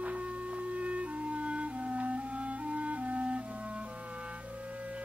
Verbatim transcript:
(no speech)